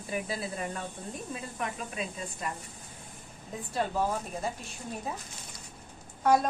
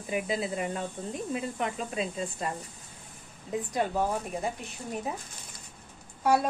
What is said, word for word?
Thread అనేది run అవుతుంది. Middle part లో ప్రింటెడ్ స్టాల్ డిజిటల్ బాగుంది కదా టిష్యూ మీద. హలో